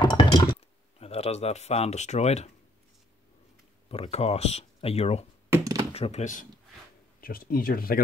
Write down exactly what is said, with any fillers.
Now that has that fan destroyed, but it costs a euro. True place. Just easier to take it